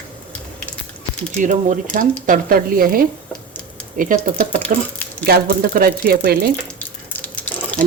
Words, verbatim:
जिरं मोहरी छान तडतडली आहे. याच्यात आता पटकन गॅस बंद करायची आहे पहिले.